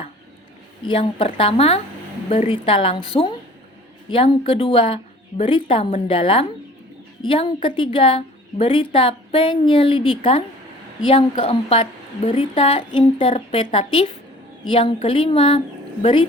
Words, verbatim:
Yang pertama, berita langsung. Yang kedua, berita mendalam. Yang ketiga, berita penyelidikan. Yang keempat, berita interpretatif. Yang kelima, berita